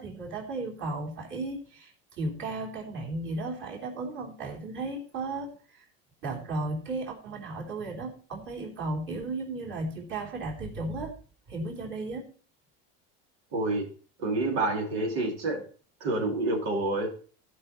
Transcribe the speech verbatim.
thì người ta có yêu cầu phải chiều cao, cân nặng gì đó phải đáp ứng hông? Tại tui thấy có đợt rồi cái ông bên hội tui rồi đó, ổng phải yêu cầu, kiểu, giống như là, chiều cao phải đạt tiêu chuẩn á, thì mới cho đi á. Ôi, tôi nghĩ bà như thế thì sẽ thừa đủ yêu cầu rồi.